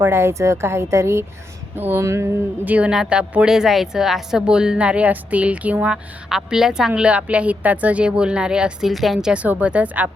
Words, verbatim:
पडायचं, काहीतरी जीवनात पुढे जायचं असं बोलणारे असतील किंवा आपल्या चांगलं आपल्या हिताचं जे बोलणारे असतील त्यांच्यासोबतच आप